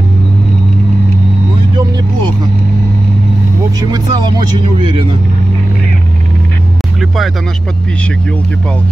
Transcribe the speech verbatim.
Ну, идем неплохо. В общем и целом очень уверенно. Клепает, а наш подписчик, елки-палки.